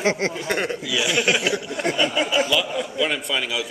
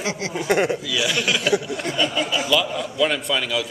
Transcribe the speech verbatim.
Yeah. What I'm finding out